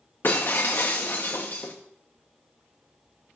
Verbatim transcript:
(no speech)